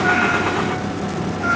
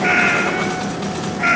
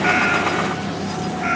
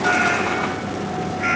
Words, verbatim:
(no speech)